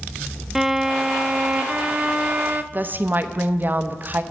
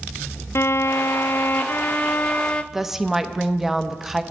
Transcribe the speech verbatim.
Thus he might bring down the kite.